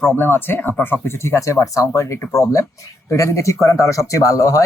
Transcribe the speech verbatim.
Problem আছে, আপনার সবকিছু ঠিক আছে বাট সাউন্ড কোয়ালিটি একটু প্রবলেম। তো এটা যদি ঠিক করেন তাহলে সবচেয়ে ভালো হয়।